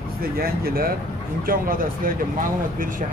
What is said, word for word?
bizda yangilar imkon qadar sizlarga ma'lumot berishga